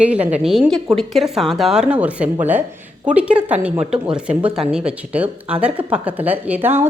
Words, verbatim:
இல்லைங்க, நீங்கள் குடிக்கிற சாதாரண ஒரு செம்பில் குடிக்கிற தண்ணி மட்டும் ஒரு செம்பு தண்ணி வச்சுட்டு அதற்கு பக்கத்தில் ஏதாவது